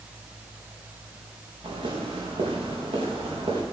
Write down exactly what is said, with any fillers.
(no speech)